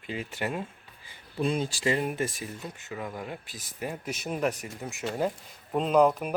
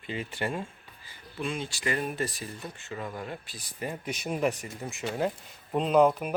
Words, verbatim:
filtrenin. Bunun içlerini de sildim. Şuraları pisli. Dışını da sildim şöyle. Bunun altında